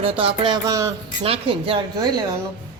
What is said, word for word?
તો આપણે આમાં નાખીને જરાક જોઈ લેવાનું